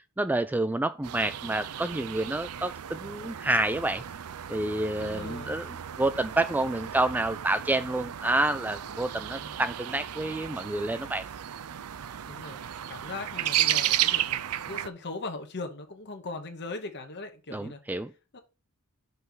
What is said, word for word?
Nó đời thường mà nó mạt mà có nhiều người nó có tính hài á bạn, thì, ờ, nó vô tình phát ngôn được câu nào tạo trend luôn, á, là vô tình nó tăng tương tác với mọi người lên đó bạn. Đúng rồi, cảm giác như là bây giờ cái việc giữa sân khấu và hậu trường nó cũng không còn ranh giới gì cả nữa đấy, kiểu như Đúng, là hiểu. nó